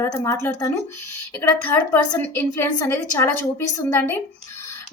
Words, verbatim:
తర్వాత మాట్లాడతాను. ఇక్కడ థర్డ్ పర్సన్ ఇన్ఫ్లుయెన్స్ అనేది చాలా చూపిస్తుందండి.